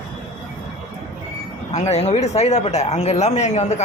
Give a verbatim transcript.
அங்கே எங்கள் வீடு சைதாப்பேட்டை, அங்கே எல்லாமே இங்கே வந்து